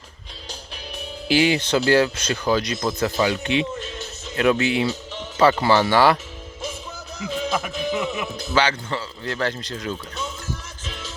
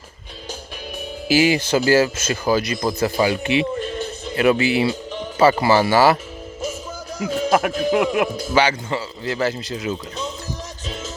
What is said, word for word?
I sobie przychodzi po cefalki i robi im Pacmana. Bagno, wjebałeś mi się w żyłkę.